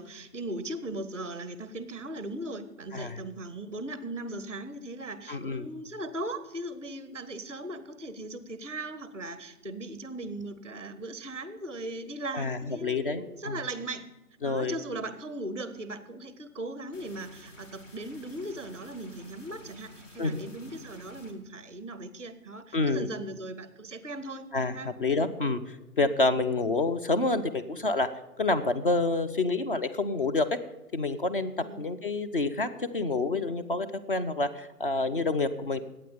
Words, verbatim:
đi ngủ trước mười một giờ là người ta khuyến cáo là đúng rồi, bạn dậy À. tầm khoảng bốn năm năm giờ sáng như thế là Ừm, ừm. cũng rất là tốt. Ví dụ vì bạn dậy sớm bạn có thể thể dục thể thao hoặc là chuẩn bị cho mình một cả bữa sáng rồi đi làm, À, hợp nghe nó lý đấy. cũng rất là Ừm. lành mạnh. Đó, cho Rồi. dù là bạn không ngủ được thì bạn cũng hãy cứ cố gắng để mà, à, tập đến đúng cái giờ đó là mình phải nhắm mắt chẳng hạn, hay là đến Ừm. đúng cái giờ đó là mình phải nọ phải kia. Đó, cứ dần Ừm. dần rồi rồi bạn cũng sẽ quen thôi, À, ha. hợp lý đó. Ừm, việc, ờ, mình ngủ sớm hơn thì mình cũng sợ là cứ nằm vẩn vơ suy nghĩ mà lại không ngủ được ấy, thì mình có nên tập Ừm. những cái gì khác trước khi ngủ? Ví dụ như có cái thói quen hoặc là, ờ, như đồng nghiệp của mình